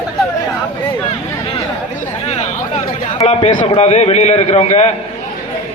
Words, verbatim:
பேசக்கூடாது, வெளியில இருக்கிறவங்க